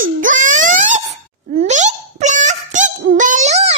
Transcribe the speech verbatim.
guys, big plastic balloon.